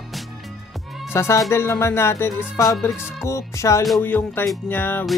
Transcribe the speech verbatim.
Sa saddle naman natin is fabric scoop. Shallow yung type niya with